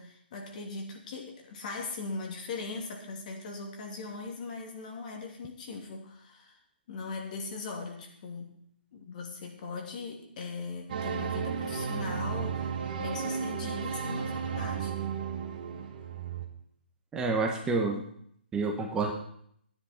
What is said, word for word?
Eu acredito que faz sim uma diferença para certas ocasiões, mas não é definitivo, não é decisório. Tipo, você pode, eh, ter uma vida profissional bem-sucedida sem uma faculdade. É, eu acho que eu eu concordo